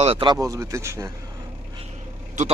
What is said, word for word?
Ale trabol zbytečně.